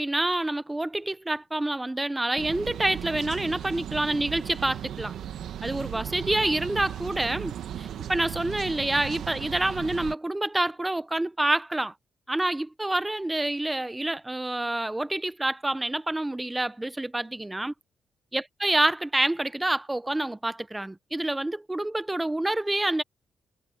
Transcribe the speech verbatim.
அப்படின்னா, நமக்கு ஓடிடி பிளாட்ஃபார்ம்ல வந்ததுனால, எந்த டயத்துல வேணாலும் என்ன பண்ணிக்கலாம், அந்த நிகழ்ச்சிய பார்த்துக்கலாம். அது ஒரு வசதியா இருந்தா கூட, இப்ப நான் சொன்னேன் இல்லையா? இப்ப இதெல்லாம் வந்து நம்ம குடும்பத்தார் கூட உட்காந்து பார்க்கலாம். ஆனா, இப்ப வர்ற இந்த இல இல அ ஓடிடி பிளாட்ஃபார்ம்ல என்ன பண்ண முடியல அப்படின்னு சொல்லி பார்த்தீங்கன்னா, எப்ப யாருக்கு டைம் கிடைக்குதோ, அப்ப உட்காந்து அவங்க பார்த்துக்கிறாங்க. இதுல வந்து குடும்பத்தோட உணர்வே அந்த